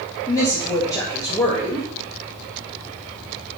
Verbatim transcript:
And this is where the child is worried.